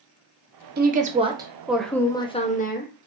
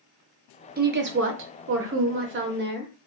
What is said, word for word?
And you guess what? Or whom I found there?